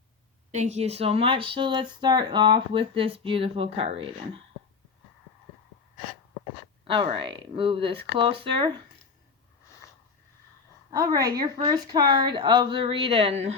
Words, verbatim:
Thank you so much. So let's start off with this beautiful card reading. Alright, move this closer. Alright, your first card of the reading